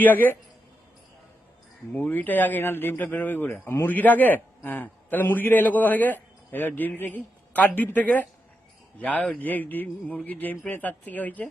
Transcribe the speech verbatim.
আগে মুরগিটাই আগে না ডিমটা বেরোবে করে মুরগিটা আগে হ্যাঁ তাহলে মুরগিটা এলো কোথা থেকে এলো ডিম থেকে কার ডিম থেকে যা যে ডিম মুরগির ডিম পেয়ে তার থেকে হয়েছে